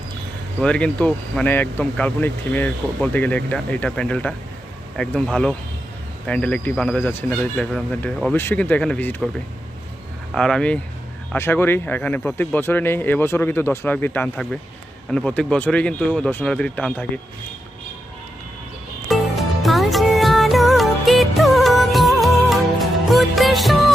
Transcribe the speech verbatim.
তোমাদের কিন্তু মানে একদম কাল্পনিক থিমে বলতে গেলে একটা এইটা প্যান্ডেলটা একদম ভালো প্যান্ডেল একটি বানাতে যাচ্ছে নেতাজি প্ল্যাটফর্ম সেন্টারে, অবশ্যই কিন্তু এখানে ভিজিট করবে। আর আমি আশা করি এখানে প্রত্যেক বছরে নেই, এবছরও কিন্তু দর্শনার্থীর টান থাকবে, মানে প্রত্যেক বছরেই কিন্তু দর্শনার্থীর টান থাকে।